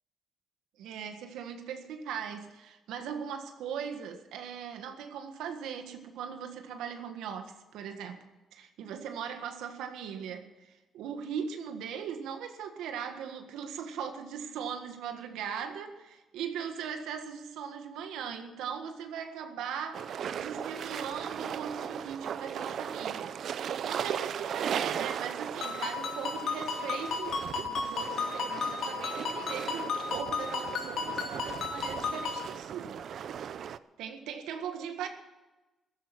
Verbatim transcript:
É, você foi muito perspicaz. Mas algumas coisas é, não tem como fazer. Tipo, quando você trabalha home office, por exemplo, e você mora com a sua família, o ritmo deles não vai se alterar pelo, pela sua falta de sono de madrugada e pelo seu excesso de sono de manhã. Então, você vai acabar desregulando um pouquinho o ritmo daquela família. Não necessariamente, né? Mas assim, cabe um pouco de respeito dos outros integrantes da família e entender que o corpo daquela pessoa funciona de maneira diferente da sua. Tem, tem que ter um pouco de empatia.